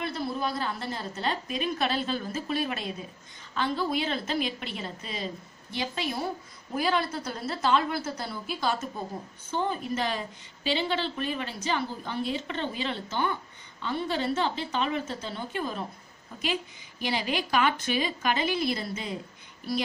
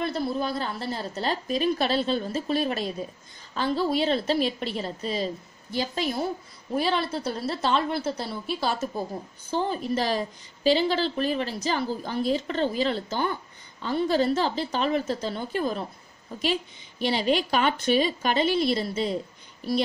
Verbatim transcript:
அழுத்தம் உருவாகிற அந்த நேரத்தில் பெருங்கடல்கள் வந்து குளிர்வடையுது, அங்கே உயரழுத்தம் ஏற்படுகிறது. எப்பையும் உயர் அழுத்தத்திலிருந்து தாழ்வழுத்தத்தை நோக்கி காத்து போகும். ஸோ இந்த பெருங்கடல் குளிர்வடைஞ்சு அங்கே அங்கே ஏற்படுற உயரழுத்தம் அங்கிருந்து அப்படியே தாழ்வழுத்தத்தை நோக்கி வரும். ஓகே, எனவே காற்று கடலில் இருந்து இங்கே